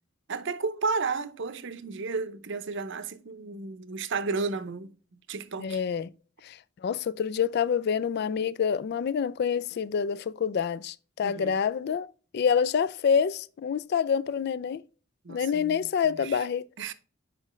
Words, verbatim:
Até comparar, poxa, hoje em dia a criança já nasce com o Instagram na mão, TikTok. É. Nossa, outro dia eu estava vendo uma amiga, uma amiga não conhecida da faculdade, tá Uhum. grávida e ela já fez um Instagram para o neném. O Nossa, neném nem meu saiu da Deus. barriga.